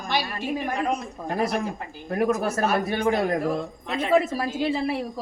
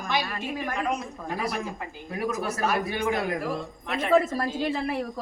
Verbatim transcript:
పెళ్లి కొడుకు వస్తే మంచినీళ్ళు కూడా ఇవ్వలేదు. పెళ్లి కొడుకు మంచినీళ్ళు అన్నా ఇవ్వ